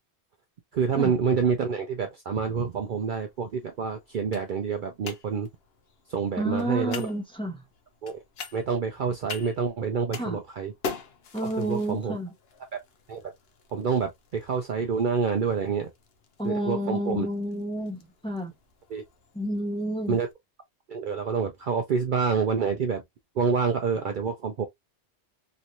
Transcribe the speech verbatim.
คือถ้ามันมันจะมีตำแหน่งที่แบบสามารถ work from home ได้พวกที่แบบว่าเขียนแบบอย่างเดียวแบบมีคนส่งแบอ่บมาให้แล้วแบบาค่ะไม่ไม่ต้องไปเข้าไซต์ไม่ต้องไปนั่งประชุมกับค่ะใครอ๋อก็คือ work from ค่ะ home ถ้าแบบนี้แบบผมต้องแบบไปเข้าไซต์ดูหน้างานด้วยอะไรเงี้ยอ๋คือ work from อ home ค่ะอืมันจะมเออเราก็ต้องแบบเข้าออฟฟิศบ้างวันไหนที่แบบว่างๆก็เอออาจจะ work from home